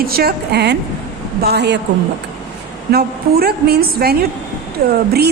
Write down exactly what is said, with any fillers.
Rechak and Bahya Kumbhak. Now Purak means when you uh, breathe